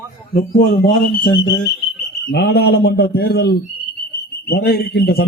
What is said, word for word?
முப்பது மாதம் சென்று நாடாளுமன்ற தேர்தல் வர இருக்கின்ற